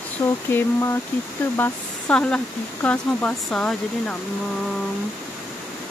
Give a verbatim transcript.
So kemah kita basah lah, tikar semua basah, jadi nak